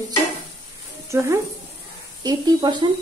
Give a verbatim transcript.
जो है अस्सी परसेंट